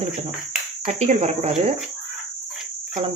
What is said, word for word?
விட்டுணும். கட்டிகள் வரக்கூடாது. குழம்பு